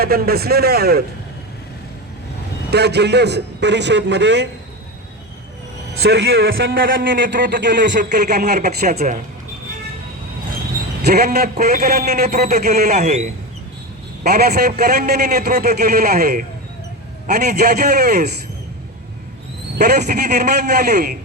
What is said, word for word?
आपण बसलेलो आहोत त्या जिल्हा परिषद मध्ये स्वर्गीय वसंतदादांनी नेतृत्व केले, शेतकरी कामगार पक्षाचं जगन्नाथ कोळेकरांनी नेतृत्व केलेलं आहे, बाबासाहेब करंडेंनी नेतृत्व केलेलं आहे। आणि ज्या ज्या वेळेस परिस्थिती निर्माण झाली